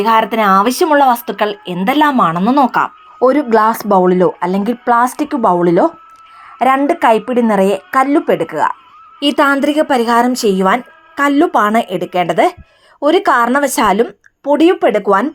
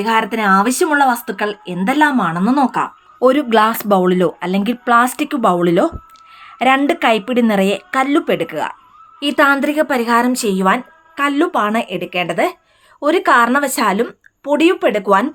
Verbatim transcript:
പരിഹാരത്തിന് ആവശ്യമുള്ള വസ്തുക്കൾ എന്തെല്ലാമാണെന്ന് നോക്കാം. ഒരു ഗ്ലാസ് ബൗളിലോ അല്ലെങ്കിൽ പ്ലാസ്റ്റിക് ബൗളിലോ രണ്ട് കൈപ്പിടി നിറയെ കല്ലുപ്പ് എടുക്കുക. ഈ താന്ത്രിക പരിഹാരം ചെയ്യുവാൻ കല്ലുപ്പാണ് എടുക്കേണ്ടത്. ഒരു കാരണവശാലും പൊടിയുപ്പ് എടുക്കുവാൻ